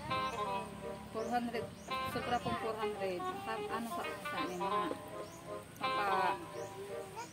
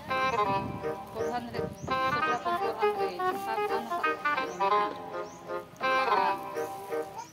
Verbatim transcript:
four hundred, sobra pang four hundred. Pag ano ka, sabi mo na,